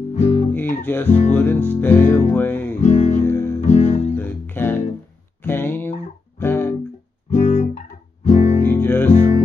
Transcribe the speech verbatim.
He just wouldn't stay away as the cat came back. He just